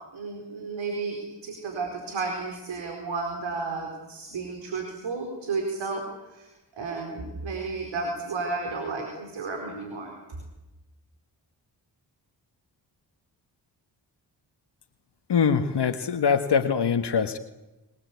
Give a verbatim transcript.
mm, maybe TikTok at the time is the one that's being truthful to itself, and maybe that's why I don't like Instagram anymore. Mm, that's that's definitely interesting.